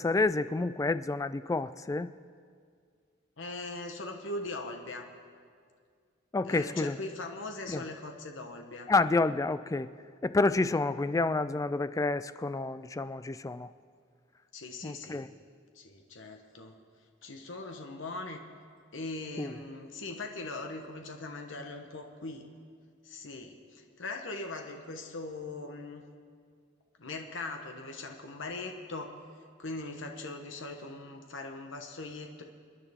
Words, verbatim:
Sarese comunque è zona di cozze? Eh, sono più di Olbia. Ok, Eh, cioè scusa. qui famose sono le cozze d'Olbia. Ah, di Olbia, ok. E però ci sono, quindi è una zona dove crescono, diciamo, ci sono. Sì, sì, Ok. sì, sì, certo. Ci sono, sono buone. E Mm. mm, sì, infatti l'ho ricominciato a mangiarle un po' qui. Sì. Tra l'altro io vado in questo mm, mercato dove c'è anche un baretto, quindi mi faccio di solito un- fare un vassoietto